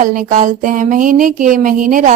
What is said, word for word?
निकालते हैं। महीने के महीने